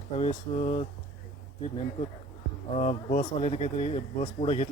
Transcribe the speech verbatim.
त्यावेळेस ते नेमकं बसवाल्याने काहीतरी बस पुढं घेतली